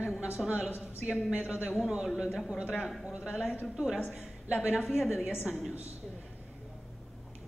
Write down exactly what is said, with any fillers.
en una zona de los cien metros de uno, lo entras por otra, por otra de las estructuras, la pena fija es de diez años.